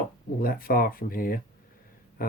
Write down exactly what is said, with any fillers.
all that far from here.